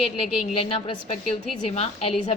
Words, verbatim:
એટલે કે ઇંગ્લેન્ડના પર્સપેક્ટિવથી, જેમાં એલિઝાબેથ